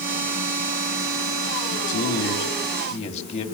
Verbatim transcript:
Ten years he has given